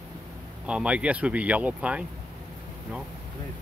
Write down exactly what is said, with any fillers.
Um, my guess would be yellow pine. No?